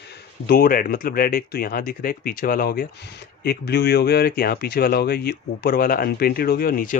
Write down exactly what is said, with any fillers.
दो रेड, मतलब रेड एक तो यहाँ दिख रहा है, एक पीछे वाला हो गया, एक ब्लू ये हो गया और एक यहाँ पीछे वाला हो गया। ये ऊपर वाला अनपेंटेड हो गया और नीचे